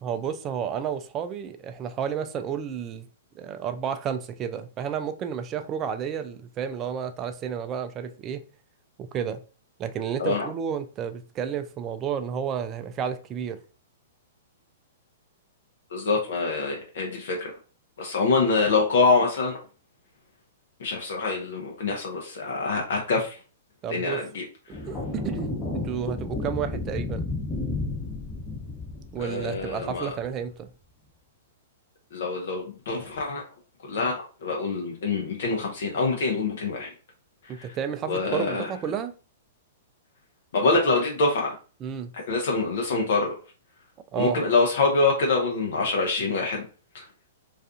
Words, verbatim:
هو بص، هو انا واصحابي احنا حوالي مثلا نقول أربعة خمسة كده، فاحنا ممكن نمشيها خروج عادية، فاهم؟ اللي هو ما تعالى السينما بقى مش عارف ايه وكده. لكن اللي انت اه. بتقوله، انت بتتكلم في موضوع ان هو هيبقى في عدد كبير. بالظبط، ما هي دي الفكرة. بس عموما لو قاعة مثلا، مش عارف صراحة ايه اللي ممكن يحصل، بس ه- هتكفي. طب الدنيا بص، هتجيب. انتوا هتبقوا كام واحد تقريبا؟ ولا هتبقى آه الحفلة ما هتعملها امتى؟ لو لو الدفعة كلها تبقى أقول ميتين ميتين وخمسين أو ميتين، نقول ميتين واحد. انت تعمل حفلة تخرج للدفعة و كلها؟ ما بقولك لو دي الدفعة، امم. احنا لسه لسه بنقرر. وممكن اه. لو أصحابي بقى كده أقول عشرة عشرين واحد.